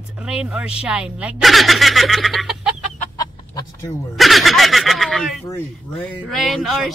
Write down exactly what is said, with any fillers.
rain or shine, like that. That's two words. That's two words. Three. Rain, rain or, or